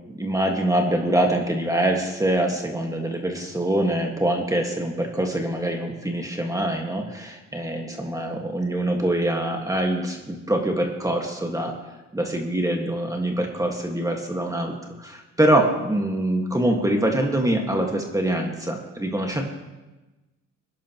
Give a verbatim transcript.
Immagino abbia durate anche diverse a seconda delle persone, può anche essere un percorso che magari non finisce mai, no, ehm, insomma ognuno poi ha ha il s il proprio percorso da da seguire, ognu ogni percorso è diverso da un altro. Però, mhmm, comunque rifacendomi alla tua esperienza, riconoscendo